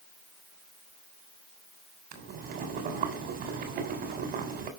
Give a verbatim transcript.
(no speech)